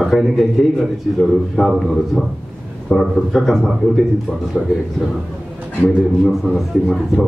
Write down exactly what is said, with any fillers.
कहिले काहीँ केही गर्ने चिजहरू साधनहरू छ तर ठुक्क कथा एउटै चिज भन्न सकिरहेको छैन मैले उनीसँग श्रीमती छ